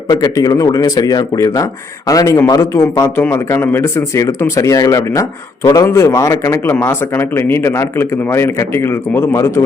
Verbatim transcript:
வெப்பக்கட்டிகள் வந்து உடனே சரியாகக்கூடியது தான். ஆனால் நீங்கள் மருத்துவம் பார்த்தோம், அதுக்கான மெடிசின்ஸ் எடுத்தும் சரியாகலை அப்படின்னா தொடர்ந்து வாரக்கணக்கில் மாதக்கணக்கில் நீண்ட நாட்களுக்கு இந்த மாதிரியான கட்டிகள் இருக்கும்போது மருத்துவ